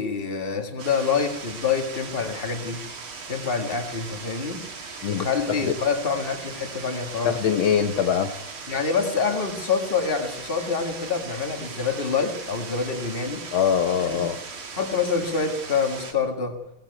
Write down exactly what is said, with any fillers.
اسمه ده لايت الدايت تنفع للحاجات دي، تنفع للاكل فاهمني؟ وخلي الغاية طعم الاكل في حته ثانيه خالص. تستخدم ايه انت بقى؟ يعني بس اغلب الصلصه يعني الصوصات يعني كده بنعملها بالزبادي اللايت او الزبادي اليوناني. اه اه اه حط مثلا شويه مستردة،